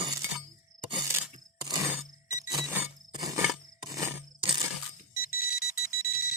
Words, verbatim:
(no speech)